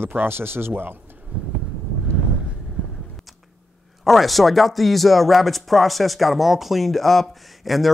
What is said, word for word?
the process as well. All right, so I got these uh, rabbits processed, got them all cleaned up, and they're